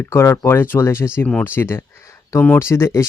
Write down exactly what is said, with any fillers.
করার পরে চলে এসেছি মসজিদে। তো মসজিদে এসে